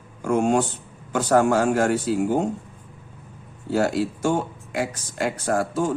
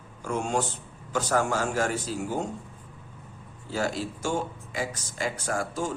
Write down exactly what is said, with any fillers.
rumus persamaan garis singgung, yaitu X X satu